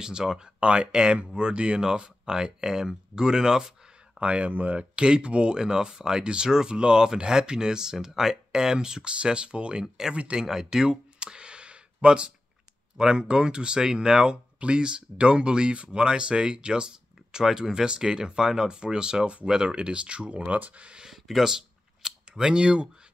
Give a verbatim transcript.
are I am worthy enough, I am good enough, I am uh, capable enough, I deserve love and happiness, and I am successful in everything I do. But what I'm going to say now, please don't believe what I say, just try to investigate and find out for yourself whether it is true or not. Because when you